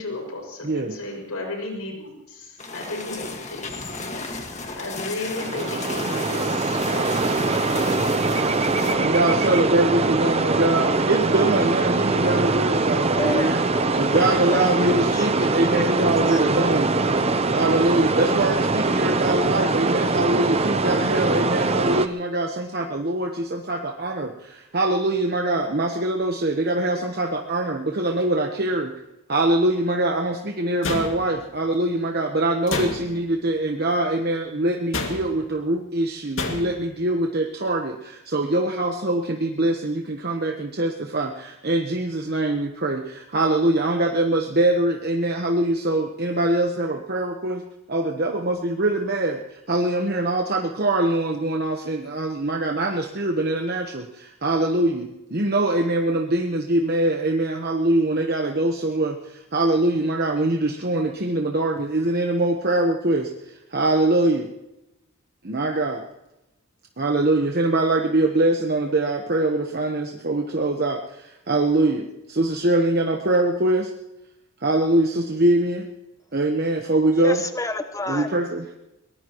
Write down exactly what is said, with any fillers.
ce lo possa penso ai rituali early roots, I believe in this. I believe in the Ya celebrated with the God. It's done, man. God allowed me to speak it. Amen. It's already done. Hallelujah. That's why I'm speaking here in my life. Amen. Hallelujah. Keep that here. Amen. Hallelujah. My God, some type of loyalty, some type of honor. Hallelujah. My God. Master said they got to have some type of honor because I know what I carry. Hallelujah, my God. I'm not speaking to everybody's life. Hallelujah, my God. But I know that you needed that. And God, amen, let me deal with the root issue. He let me deal with that target. So your household can be blessed and you can come back and testify. In Jesus' name we pray. Hallelujah. I don't got that much battery. Amen. Hallelujah. So anybody else have a prayer request? Oh, the devil must be really mad. Hallelujah. I'm hearing all type of car alarms going off. And, uh, my God, not in the spirit, but in the natural. Hallelujah. You know, amen, when them demons get mad, amen, hallelujah, when they got to go somewhere, hallelujah, my God, when you're destroying the kingdom of darkness. Isn't any more prayer requests? Hallelujah. My God. Hallelujah. If anybody like to be a blessing on the day, I pray over the finances before we close out. Hallelujah. Sister Shirley, ain't got no prayer requests? Hallelujah. Sister Vivian, amen. Before we go. Yes, man of God.